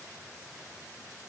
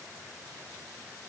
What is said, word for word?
(no speech)